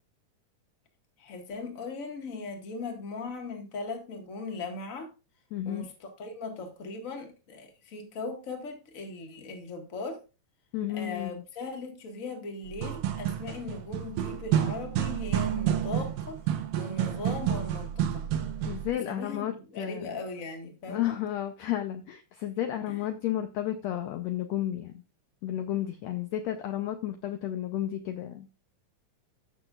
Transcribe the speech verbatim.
حزام أوريون هي دي مجموعة من ثلاث نجوم لامعة مهم. ومستقيمة تقريبا في كوكبة ال- الجبار. مهم. آه، سهل تشوفيها بالليل. أسماء النجوم دي بالعربي هي النطاق والنظام والمنطقة. ازاي أساميها الأهرامات غريبة أوي يعني، فاهمة؟ اه فعلا. بس ازاي الأهرامات دي مرتبطة بالنجوم يعني بالنجوم دي يعني ازاي تلات أهرامات مرتبطة بالنجوم دي كده؟